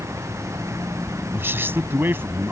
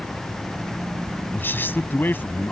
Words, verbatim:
She slipped away from him.